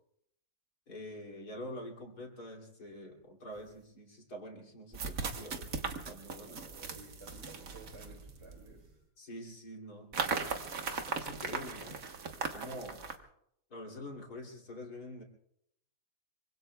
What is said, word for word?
Eh, ya luego la vi completa este, otra vez y sí, sí está buenísimo. Sí, está muy buena. Sí, sí, no. Es increíble, ¿no? Como a veces las mejores historias vienen de